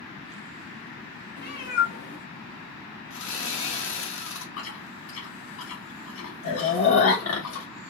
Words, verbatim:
Uh.